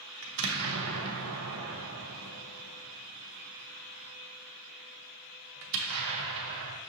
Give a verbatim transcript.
(no speech)